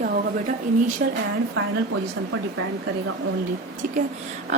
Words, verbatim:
क्या होगा बेटा, इनिशियल एंड फाइनल पोजीशन पर डिपेंड करेगा ओनली, ठीक है।